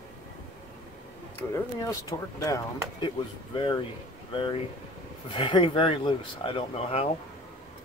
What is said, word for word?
With everything else torqued down, it was very, very, very, very loose. I don't know how.